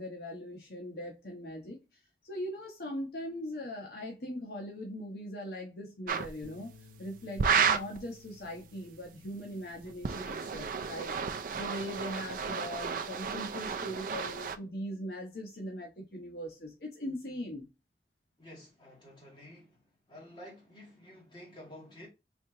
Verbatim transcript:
their evaluation, depth, and magic. So, you know, sometimes uh, I think Hollywood movies are like this mirror, you know, reflecting not just society but human imagination itself, right? The way they have uh, contemporary storytelling to these massive cinematic universes. It's insane. Yes, uh, totally. Uh, like if you think about it,